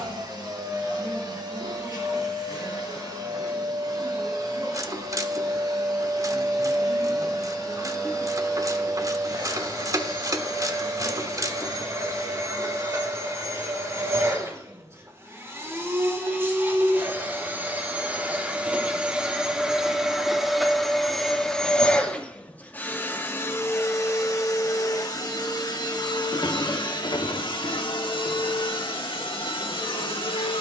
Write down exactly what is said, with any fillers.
(no speech)